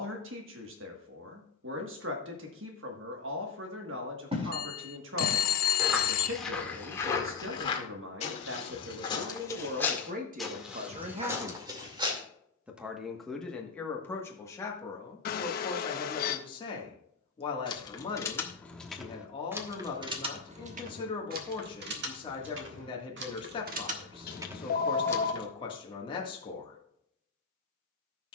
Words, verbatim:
Her teachers, therefore, were instructed to keep from her all further knowledge of poverty and trouble. Particularly, to instill into her mind the fact that there was lying in the world a great deal of pleasure and happiness. The party included an irreproachable chaperon, so of course I had nothing to say, while as for money, she had all of her mother's not inconsiderable fortune, besides everything that had been her stepfather's, so of course there was no question on that score.